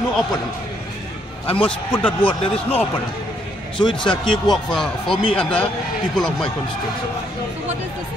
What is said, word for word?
No opponent. I must put that word. There is no opponent. So it's a cakewalk for, for me and the people of my constituency. So what is this?